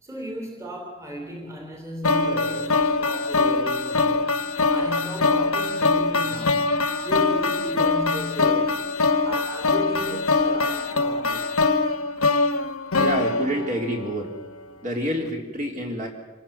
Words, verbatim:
So you stop fighting unnecessary battles after wearing your hair and stop participating now. Your peace becomes your priority and everything else aligns around it. Yeah, I couldn't agree more. The real victory in life